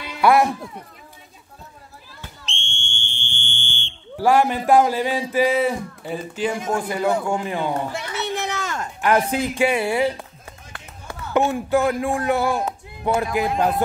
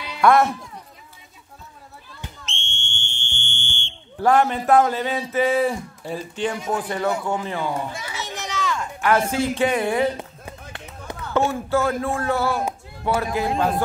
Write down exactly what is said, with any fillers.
Lamentablemente el tiempo se lo comió. Así que punto nulo porque pasó.